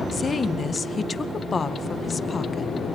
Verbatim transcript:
Saying this, he took a bottle from his pocket